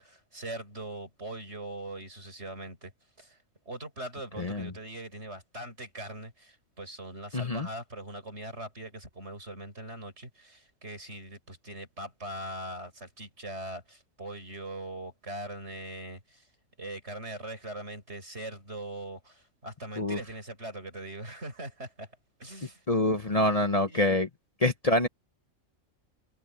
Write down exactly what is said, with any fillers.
cerdo, pollo y sucesivamente. Otro plato de Ok. pronto que yo te diga que tiene bastante carne, pues son las Ujú. salvajadas, pero es una comida rápida que se come usualmente en la noche, que sí, pues tiene papa, salchicha, pollo, carne, eh, carne de res claramente, cerdo, hasta mentiras tiene Uf, ese plato que te digo. uf, no, no, no, que, que esto